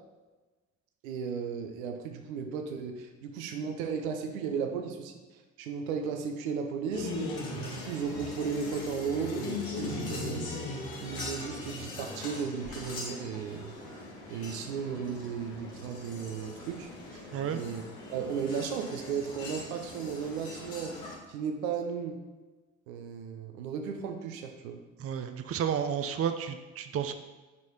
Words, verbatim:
Et, euh, et après, du coup, mes potes, euh, du coup, je suis monté avec la sécu, il y avait la police aussi. Je suis monté avec la sécu et la police. Ils ont contrôlé mes potes en haut. Ils ont juste parti, ils ont et, et sinon, ils ont mis des, des graves euh, trucs. Ouais. Et, euh, on a eu la chance parce qu'être en infraction dans un bâtiment qui n'est pas à nous, euh, on aurait pu prendre plus cher, tu vois. Ouais, du coup, ça va, en, en soi, tu tu t'en